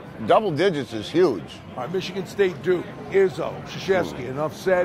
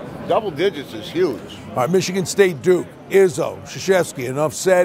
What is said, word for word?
Double digits is huge. All right, Michigan State, Duke, Izzo, Krzyzewski, enough said.